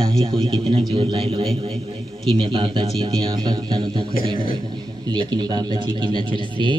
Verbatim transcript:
चाहे कोई कितना जोर लाई लो कि मैं बाबा जी के यहाँ भक्तों दुख देना, लेकिन बाबा जी की नज़र से